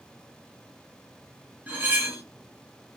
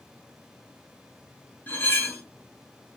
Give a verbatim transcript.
(no speech)